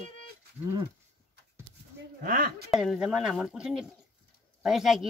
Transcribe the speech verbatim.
हाँ जमाना मन कुछ नहीं पैसा की